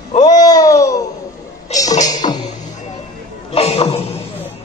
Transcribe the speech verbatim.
Oh!